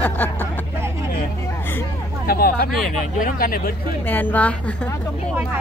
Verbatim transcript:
ถ้าบอกข้ามีเนี่ยอยู่น้ำกันในเบิร์ดขึ้นแมนบ่